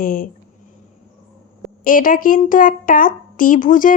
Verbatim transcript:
এটা কিন্তু একটা ত্রিভুজের